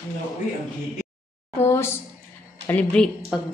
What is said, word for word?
Tapos, libre pag